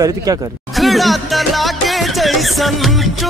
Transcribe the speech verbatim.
क्या कर